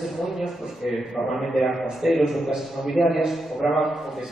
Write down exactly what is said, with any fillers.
demonios, pues que normalmente eran castelos o casas nobiliarias, cobraban